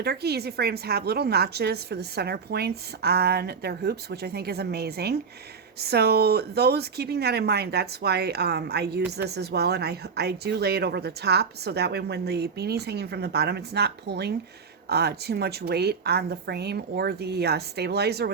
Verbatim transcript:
The Durkee Easy Frames have little notches for the center points on their hoops, which I think is amazing. So those, keeping that in mind, that's why um, I use this as well. And I, I do lay it over the top, so that way when the beanie's hanging from the bottom, it's not pulling uh, too much weight on the frame or the uh, stabilizer